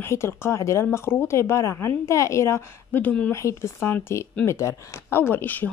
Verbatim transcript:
محيط القاعدة للمخروط عبارة عن دائرة بدهم المحيط بالسنتيمتر. أول إشي